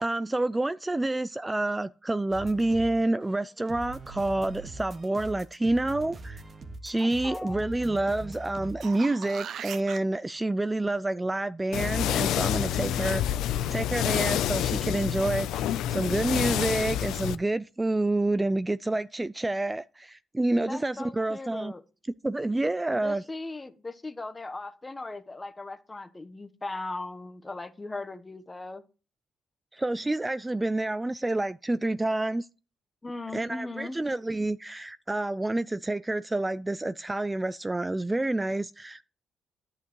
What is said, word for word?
Um, so we're going to this uh, Colombian restaurant called Sabor Latino. She really loves um, music, and she really loves like live bands. And so I'm gonna take her, take her there so she can enjoy some good music and some good food, and we get to like chit chat. You know, just have some girls time. Yeah. Does she does she go there often, or is it like a restaurant that you found or like you heard reviews of? So she's actually been there, I want to say like two, three times. Mm-hmm. And I originally uh, wanted to take her to like this Italian restaurant. It was very nice.